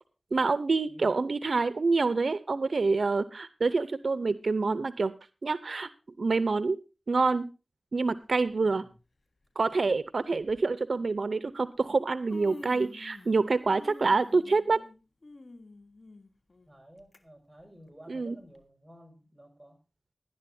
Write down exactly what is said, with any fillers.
Mà ông đi, kiểu, ông đi Thái cũng nhiều rồi ấy, ông có thể, ờ, giới thiệu cho tôi mấy cái món mà, kiểu, nhá, mấy món ngon nhưng mà cay vừa. Có thể có thể giới thiệu cho tôi mấy món đấy được không? Tôi không ăn được nhiều cay, Ừm. nhiều cay quá chắc là tôi chết mất. Ừm, ừm. Thái á, ờ, Thái thì đồ ăn nó rất là Ừm. nhiều ngon, nó có